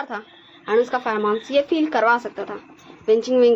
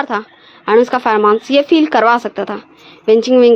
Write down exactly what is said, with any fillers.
था अनुष्का फार्मांस ये फील करवा सकता था। Wenching wing